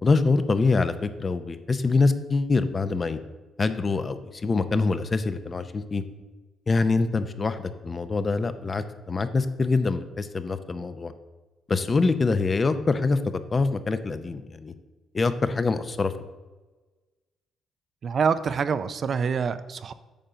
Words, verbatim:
وده شعور طبيعي على فكرة وبيحس بيه ناس كتير بعد ما يهاجروا أو يسيبوا مكانهم الأساسي اللي كانوا عايشين فيه، يعني أنت مش لوحدك في الموضوع ده، لأ بالعكس أنت معاك ناس كتير جدًا بتحس بنفس الموضوع. بس قُل لي كده، هي إيه أكتر حاجة افتقدتها في مكانك القديم؟ يعني إيه أكتر حاجة مأثّرة فيك؟ الحقيقة أكتر حاجة مؤثّرة هي صحا